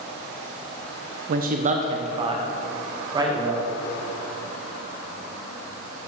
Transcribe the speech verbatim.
When she loved him by right will.